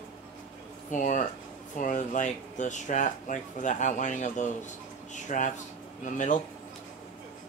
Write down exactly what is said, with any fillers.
for for like the strap, like for the outlining of those straps in the middle.